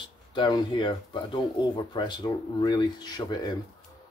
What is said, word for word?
down here, but I don't overpress, I don't really shove it in.